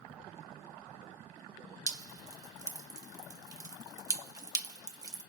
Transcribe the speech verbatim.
(no speech)